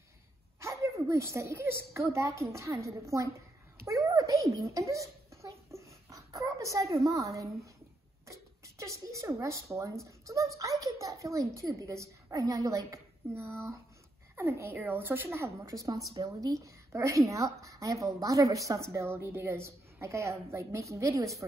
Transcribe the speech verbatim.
Have you ever wished that you could just go back in time to the point where you were a baby and just like curl up beside your mom and just, just be so restful? And sometimes I get that feeling too, because right now you're like, no, I'm an eight-year-old, so I shouldn't have much responsibility. But right now I have a lot of responsibility because like I have like making videos for